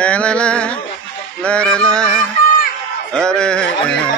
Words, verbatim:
la la la la la la.